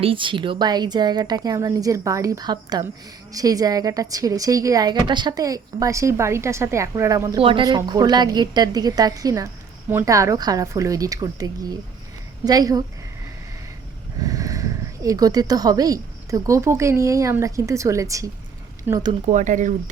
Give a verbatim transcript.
বাড়ি ছিল বা এই জায়গাটাকে আমরা নিজের বাড়ি ভাবতাম, সেই জায়গাটা ছেড়ে সেই জায়গাটার সাথে বা সেই বাড়িটার সাথে এখন আর আমাদের কোয়ার্টারের খোলা গেটটার দিকে তাকিয়ে না মনটা আরও খারাপ হলো এডিট করতে গিয়ে। যাই হোক, এগোতে তো হবেই, তো গোপুকে নিয়েই আমরা কিন্তু চলেছি নতুন কোয়ার্টারের উদ্দেশ্যে।